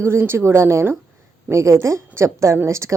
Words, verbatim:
గురించి కూడా నేను మీకైతే చెప్తాను నెక్స్ట్